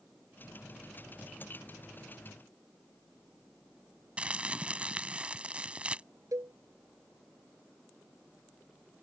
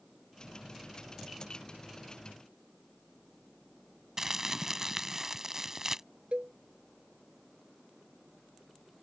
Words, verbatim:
(no speech)